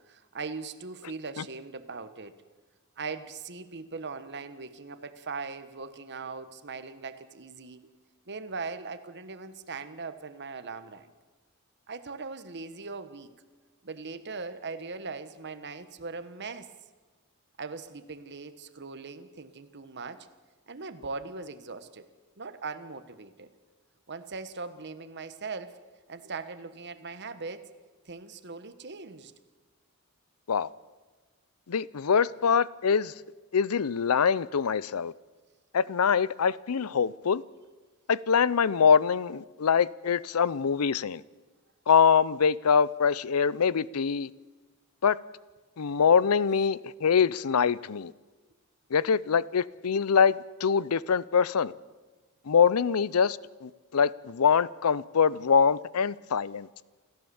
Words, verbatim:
I used to feel ashamed about it. I'd see people online waking up at five, working out, smiling like it's easy. Meanwhile, I couldn't even stand up when my alarm rang. I thought I was lazy or weak, but later I realized my nights were a mess. I was sleeping late, scrolling, thinking too much, and my body was exhausted, not unmotivated. Once I stopped blaming myself and started looking at my habits, things slowly changed. Wow. The worst part is is the lying to myself. At night I feel hopeful. I plan my morning like it's a movie scene. Calm, wake up, fresh air, maybe tea. But morning me hates night me. Get it? Like it feels like two different person. Morning me just like want comfort, warmth and silence.